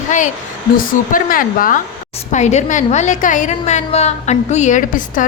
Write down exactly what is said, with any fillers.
High నువ్వు super man వా, spider man వా లేక ఐరన్ మ్యాన్ వా అంటూ ఏడిపిస్తారు.